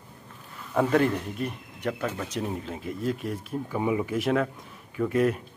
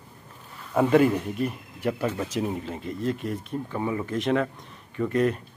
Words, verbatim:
अंदर ही रहेगी जब तक बच्चे नहीं निकलेंगे। ये केज की मुकम्मल लोकेशन है, क्योंकि